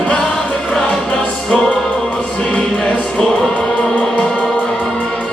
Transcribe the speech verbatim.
Правда, правда, скоро зійде скоро.